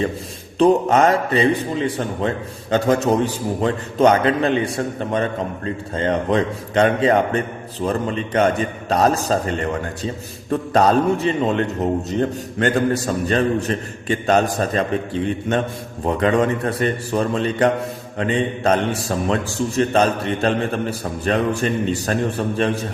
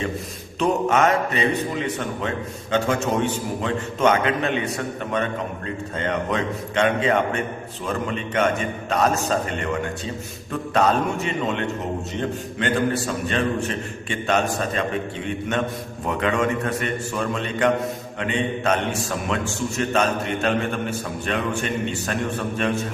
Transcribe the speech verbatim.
તો આ ત્રેવીસમું લેસન હોય અથવા ચોવીસમું હોય તો આગળના લેસન તમારા કમ્પ્લીટ થયા હોય, કારણ કે આપણે સ્વરમલિકા આજે તાલ સાથે લેવાના છીએ. તો તાલનું જે નોલેજ હોવું જોઈએ, મેં તમને સમજાવ્યું છે કે તાલ સાથે આપણે કેવી રીતના વગાડવાની થશે સ્વરમલિકા અને તાલની સમજ શું છે. તાલ ત્રિતાલ મેં તમને સમજાવ્યું છે, નિશાનીઓ સમજાવ્યું છે.